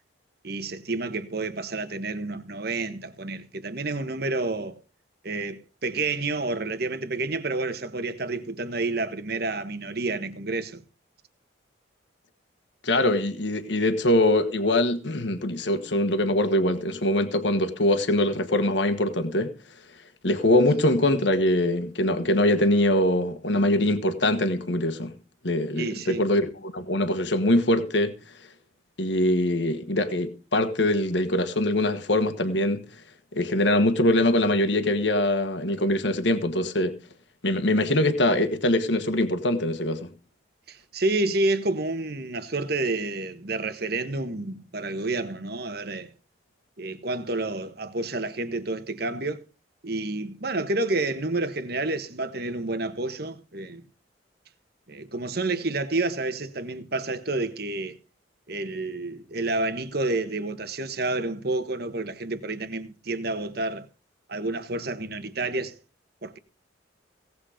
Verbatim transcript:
y se estima que puede pasar a tener unos noventa, ponele, que también es un número eh, pequeño o relativamente pequeño, pero bueno, ya podría estar disputando ahí la primera minoría en el Congreso. Claro, y, y de hecho, igual, según lo que me acuerdo, igual en su momento cuando estuvo haciendo las reformas más importantes, le jugó mucho en contra que, que, no, que no haya tenido una mayoría importante en el Congreso. Le, sí, le, sí. Recuerdo que tuvo una posición muy fuerte y, y, y parte del, del corazón de algunas reformas también eh, generaron mucho problema con la mayoría que había en el Congreso en ese tiempo. Entonces, me, me imagino que esta, esta elección es súper importante en ese caso. Sí, sí, es como una suerte de, de referéndum para el gobierno, ¿no? A ver eh, cuánto lo apoya la gente todo este cambio. Y bueno, creo que en números generales va a tener un buen apoyo. Eh, eh, como son legislativas, a veces también pasa esto de que el, el abanico de, de votación se abre un poco, ¿no? Porque la gente por ahí también tiende a votar algunas fuerzas minoritarias, porque